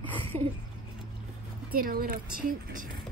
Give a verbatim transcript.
Did a little toot.